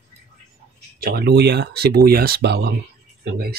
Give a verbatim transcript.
tsaka luya, sibuyas, bawang. Yan guys.